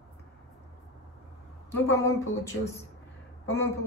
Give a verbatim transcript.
Ну, по-моему, получилось. По-моему,